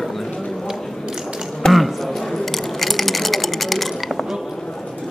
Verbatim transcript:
Mm.